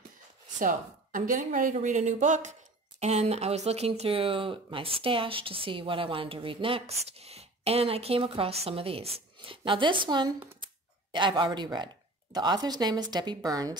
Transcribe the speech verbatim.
So I'm getting ready to read a new book, and I was looking through my stash to see what I wanted to read next, and I came across some of these. Now this one I've already read. The author's name is Debbie Burns,